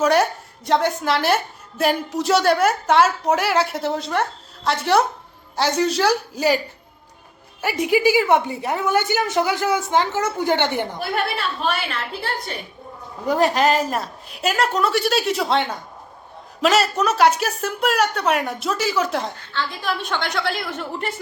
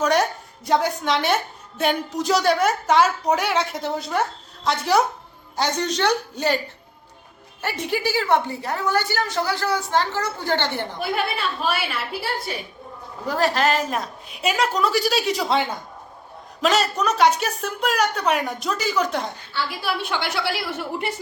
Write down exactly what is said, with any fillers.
করে যাবে স্নানে, দেন পুজো দেবে, তারপরে এরা খেতে বসবে। আজকেও অ্যাজ ইউজুয়াল লেট। এই ঢিকির ঢিকির পাবলিক। আমি বলেছিলাম সকাল সকাল স্নান করো, পুজোটা দিয়ে নাও। ওইভাবে না হয় না, ঠিক আছে? ওইভাবে হয় না, এর না কোনো কিছুতেই কিছু হয় না। মানে কোনো কাজকে সিম্পল রাখতে পারে না, জটিল করতে হয়। আগে তো আমি সকাল সকালই উঠে